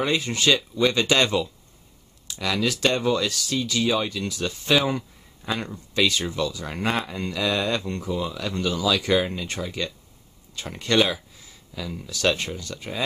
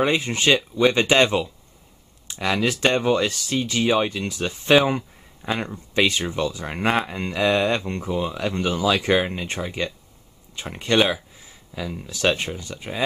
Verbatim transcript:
relationship with a devil, and this devil is C G I'd into the film, and it basically revolves around that. And uh, everyone call, everyone doesn't like her, and they try to get trying to kill her, and et cetera, et cetera.